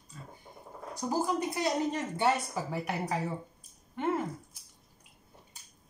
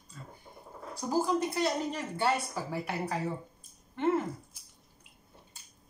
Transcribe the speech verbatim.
Subukan din kaya ninyo, guys, pag may time kayo. Hmm.